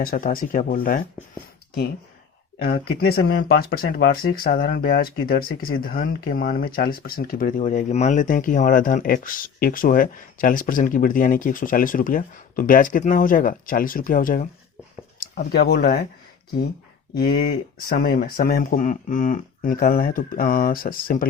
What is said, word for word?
सतासी क्या बोल रहा है कि आ, कितने समय में पाँच परसेंट वार्षिक साधारण ब्याज की दर से किसी धन के मान में चालीस परसेंट की वृद्धि हो जाएगी। मान लेते हैं कि हमारा धन एक्स एक सौ है, चालीस परसेंट की वृद्धि यानी कि एक सौ चालीस रुपया, तो ब्याज कितना हो जाएगा, चालीस रुपया हो जाएगा। अब क्या बोल रहा है कि ये समय में समय हमको निकालना है, तो आ, सिंपल